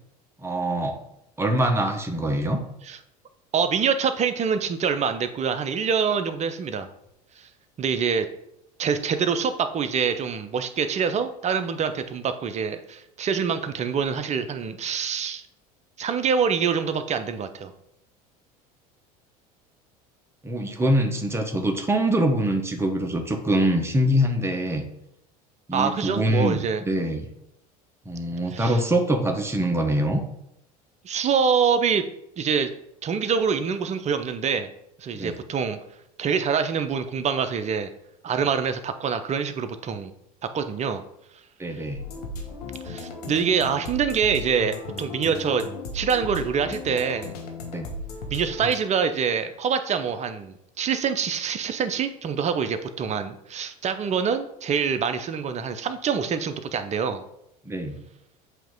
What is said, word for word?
어, 얼마나 하신 거예요? 어, 미니어처 페인팅은 진짜 얼마 안 됐고요. 한 일 년 정도 했습니다. 근데 이제 제, 제대로 수업 받고 이제 좀 멋있게 칠해서 다른 분들한테 돈 받고 이제 칠해줄 만큼 된 거는 사실 한 삼 개월, 이 개월 정도밖에 안 된 것 같아요. 오, 이거는 진짜 저도 처음 들어보는 직업이라서 조금 신기한데, 이 아, 그죠? 뭐 부분, 이제 네, 어, 따로 수업도 받으시는 거네요. 수업이 이제 정기적으로 있는 곳은 거의 없는데, 그래서 이제 네. 보통 되게 잘하시는 분 공방 가서 이제 아름아름해서 받거나 그런 식으로 보통 받거든요. 네네. 근데 이게 아 힘든 게 이제 보통 미니어처 칠하는 거를 요리하실 때 네. 미니어처 사이즈가 이제 커봤자 뭐 한 칠 센티미터, 십 센티미터 정도 하고 이제 보통 한 작은 거는 제일 많이 쓰는 거는 한 삼 점 오 센티미터 정도밖에 안 돼요. 네.